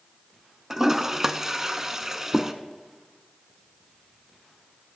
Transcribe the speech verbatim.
(no speech)